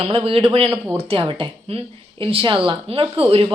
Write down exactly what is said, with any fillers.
നമ്മളെ വീട് പണിയാണ് പൂർത്തിയാവട്ടെ ഇൻഷാ അല്ലാഹ്. നിങ്ങൾക്ക് ഒരുപാട്